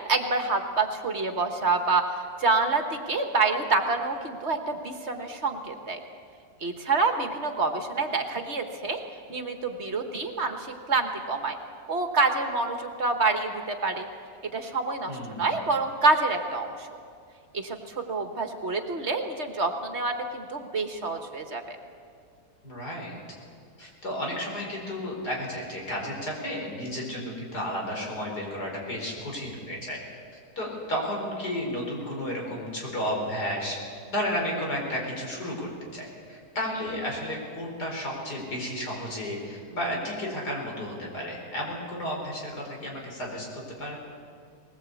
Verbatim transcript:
একবার হাত পা ছড়িয়ে বসা বা জানালার দিকে বাইরে তাকানো কিন্তু একটা বিশ্রামের সংকেত দেয়। এছাড়া বিভিন্ন গবেষণায় দেখা গিয়েছে নিয়মিত বিরতি মানসিক ক্লান্তি কমায় ও কাজের মনোযোগটাও বাড়িয়ে দিতে পারে। এটা সময় নষ্ট নয়, বরং কাজের একটা অংশ। এসব ছোট অভ্যাস গড়ে তুললে নিজের যত্ন নেওয়াটা কিন্তু বেশ সহজ হয়ে যাবে। রাইট। তো অনেক সময় কিন্তু দেখা যায় যে কাজের চাপে নিজের জন্য কিন্তু আলাদা সময় বের করাটা বেশ কঠিন হয়ে যায়। তো তখন কি নতুন কোনো এরকম ছোট অভ্যাস, ধরেন আমি কোনো একটা কিছু শুরু করতে চাই, তাহলে আসলে কোনটা সবচেয়ে বেশি সহজে বা টিকে থাকার মতো হতে পারে? এমন কোনো অভ্যাসের কথা কি আমাকে সাজেস্ট করতে পারেন?